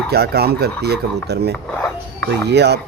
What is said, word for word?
क्या काम करती है कबूतर में, तो ये आप